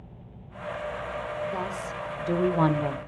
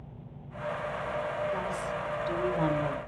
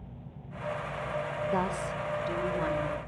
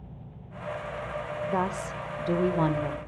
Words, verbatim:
Thus do we wonder.